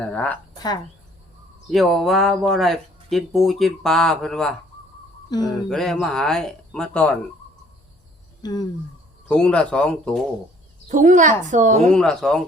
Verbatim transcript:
นั่นละค่ะเดี๋ยวว่าบ่ได้กินปูกินปลาเพิ่นว่าเออก็เลยมาหายมาตอนอืมถุงละสองตัวถุงละสองถุงละสอง